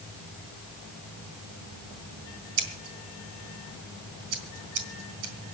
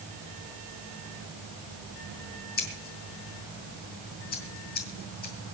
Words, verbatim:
(no speech)